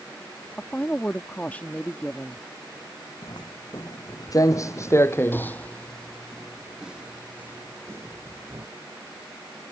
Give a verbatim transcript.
A final word of caution may be given. Zen's staircase.